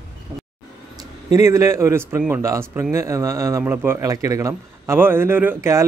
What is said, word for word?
ഇനി ഇതിൽ ഒരു സ്പ്രിംഗ് ഉണ്ട്. ആ സ്പ്രിംഗ് നമ്മളിപ്പോൾ ഇളക്കിയെടുക്കണം. അപ്പോൾ ഇതിൻ്റെ ഒരു കാൽ